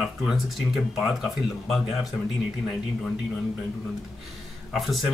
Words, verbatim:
two thousand sixteen के बाद काफ़ी लंबा gap, seventeen, eighteen, nineteen, twenty, twenty two, twenty three, after